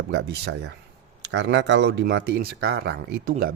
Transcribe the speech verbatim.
nggak bisa ya. Karena kalau dimatiin sekarang itu nggak